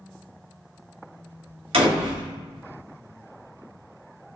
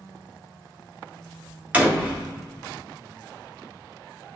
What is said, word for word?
(no speech)